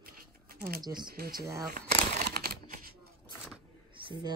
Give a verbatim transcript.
I just switch it out. See that?